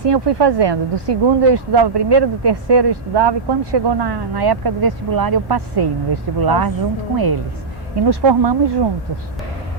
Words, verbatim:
Assim eu fui fazendo. Do segundo eu estudava primeiro, do terceiro eu estudava, e quando chegou na, na época do vestibular, eu passei no vestibular Passou. junto com eles. E nos formamos juntos.